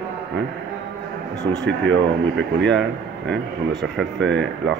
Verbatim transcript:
¿eh? Es un sitio muy peculiar, ¿eh? donde se ejerce la